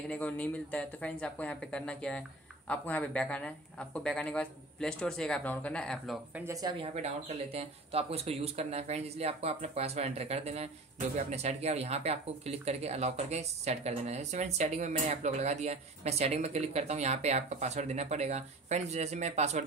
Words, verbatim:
देखने को नहीं मिलता है। तो फ्रेंड्स आपको यहाँ पे करना क्या है, आपको यहाँ पे बैक आना है। आपको बैक आने के बाद प्ले स्टोर से एक ऐप डाउनलोड करना है, ऐप लॉक। फ्रेंड्स जैसे आप यहाँ पे डाउनलोड कर लेते हैं तो आपको इसको यूज़ करना है फ्रेंड्स, इसलिए आपको अपना पासवर्ड एंटर कर देना है जो भी आपने सेट किया, और यहाँ पे आपको क्लिक करके अलाउ करके सेट कर देना है। जैसे फ्रेंड्स सेटिंग में मैंने ऐप लॉक लगा दिया है, मैं सेटिंग में क्लिक करता हूँ, यहाँ पे आपका पासवर्ड देना पड़ेगा। फ्रेंड्स जैसे मैं पासवर्ड